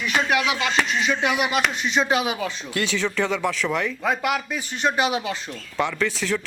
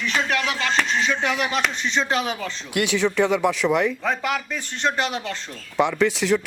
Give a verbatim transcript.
ছেষট্টি হাজার পাঁচশো, ছেষট্টি হাজার পাঁচশো, ছেষট্টি হাজার পাঁচশো। কি ছেষট্টি হাজার পাঁচশো ভাই? ভাই পার পিস ছেষট্টি হাজার পাঁচশো। পার পিস ছেষট্টি